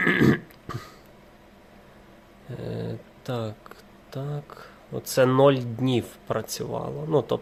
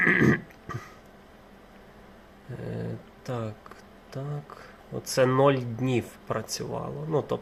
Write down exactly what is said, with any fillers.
Так, так. Оце ноль днів працювало. Ну, тобто